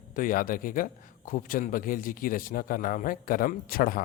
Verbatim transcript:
तो याद रखिएगा खूबचंद बघेल जी की रचना का नाम है करम छड़ा।